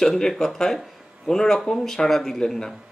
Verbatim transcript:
চন্দ্রের কথায় কোনো রকম সাড়া দিলেন না।